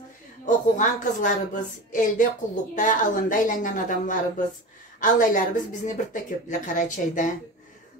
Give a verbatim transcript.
okugan kızlarыбыз, elde kullukta alında aylangan adamlarыбыз. Allaylarыбыз bizni birte köple Karaçay'da.